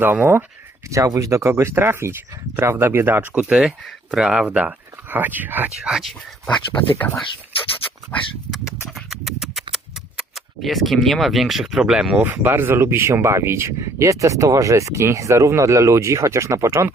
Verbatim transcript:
domu? Chciałbyś do kogoś trafić. Prawda, biedaczku, ty? Prawda. Chodź, chodź, chodź. Patrz, patyka masz. Masz. Pieskiem nie ma większych problemów. Bardzo lubi się bawić. Jest też towarzyski, zarówno dla ludzi, chociaż na początku